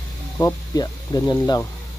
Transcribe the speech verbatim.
Kopya, ganyan lang.